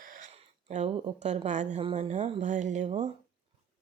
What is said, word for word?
और ओकर बाद हमन ह भर लेबो।